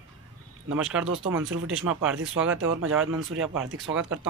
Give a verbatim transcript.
नमस्कार दोस्तों, मंसूर फिटिश में आपका हार्दिक स्वागत है और मैं जावेद मंसूरी आपका हार्दिक स्वागत करता हूं।